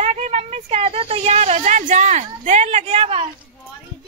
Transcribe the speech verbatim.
Mummy कह दो तैयार हो जा, जा देर लगे।